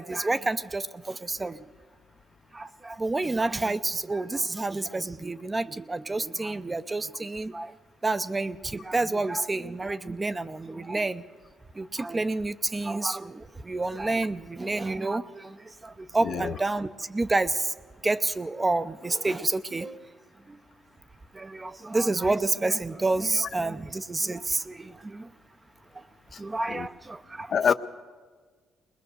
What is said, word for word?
this. Why can't you just comport yourself? But when you now try to say, oh, this is how this person behave, you now keep adjusting, readjusting. That's when you keep. That's what we say in marriage: we learn and un- relearn. You keep learning new things. You, you unlearn, you relearn. You know, up Yeah. and down. Till you guys get to um a stage. It's okay. This is what this person does, and this is it. I, I